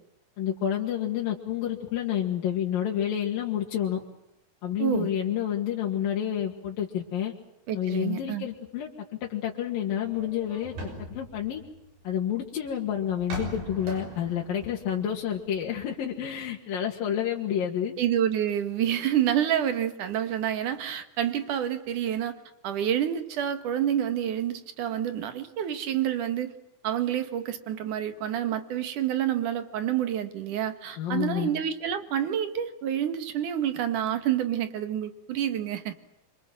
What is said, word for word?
அந்த குழந்தை வந்து நான் தூங்குறதுக்குள்ள நான் இந்த என்னோட வேலையெல்லாம் முடிச்சிரணும். அப்படின்ற ஓ! ஒரு எண்ணம் வந்து நான் முன்னாடியே போட்டு வச்சிருப்பேன். அவ வச்சுருவீங்க. ஆ. எந்திரிக்கிறதுக்குள்ள டக்கு டக்கு டக்குன்னு என்னால முடிஞ்ச வேலைய டக்கு டக்குன்னு பண்ணி, அத முடிச்சிருவேன் பாருங்க அவன் எந்திரிக்கிறதுக்குள்ள. அதில கிடைக்கிற சந்தோஷம் இருக்கே! என்னால சொல்லவே முடியாது. இது ஒரு வி நல்ல ஒரு சந்தோஷம் தான். ஏன்னா, கண்டிப்பா வந்து தெரியும். ஏன்னா, அவ எழுந்துச்சா, குழந்தைங்க வந்து எழுந்திரிச்சுட்டா வந்து நெறைய விஷயங்கள் வந்து அவங்களே ஃபோக்கஸ் பண்ற மாரி இருக்கும். ஆனா, மத்த விஷயங்கள்லாம் நம்மளால பண்ண முடியாது இல்லையா? அதனால ஆமாங்க. இந்த விஷயம்லாம் பண்ணிட்டு, அவ எழுந்திரிச்சோனே உங்களுக்கு அந்த ஆனந்தம் எனக்கு அது உங்களுக்கு புரியுதுங்க.